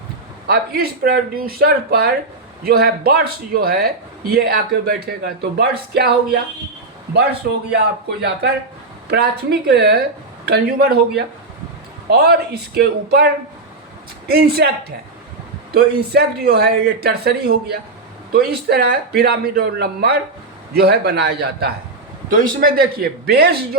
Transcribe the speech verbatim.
अब इस प्रोड्यूसर पर जो है बर्ड्स जो है ये आके बैठेगा, तो बर्ड्स क्या हो गया, बर्ड्स हो गया आपको जाकर प्राथमिक कंज्यूमर हो गया। और इसके ऊपर इंसेक्ट है, तो इंसेक्ट जो है ये टर्सरी हो गया। तो इस तरह पिरामिड और नंबर जो है बनाया जाता है। तो इसमें देखिए बेस जो